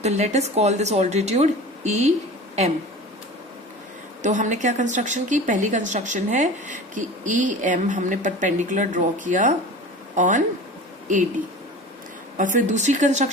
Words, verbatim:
तो let us call this altitude E M. तो हमने क्या कंस्ट्रक्शन की, पहली कंस्ट्रक्शन है कि ई एम हमने परपेंडिकुलर ड्रॉ किया ऑन ए डी, और फिर दूसरी कंस्ट्रक्शन